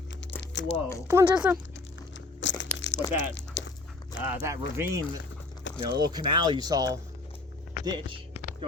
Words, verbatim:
flow. Come on, Justin. But that uh, that ravine, you know, little canal you saw, ditch.